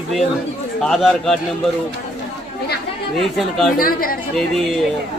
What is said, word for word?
Aadhaar card number, ration card, ఇది